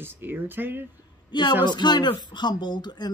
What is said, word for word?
Irritated? Yeah, I was kind of humbled and